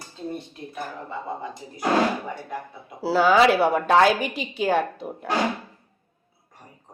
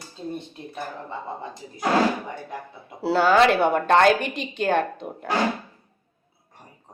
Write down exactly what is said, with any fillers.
মিষ্টি তার বাবা মা যদি সবাই ডাক্তার, না রে বাবা ডায়াবেটিক কে আর তো ওটা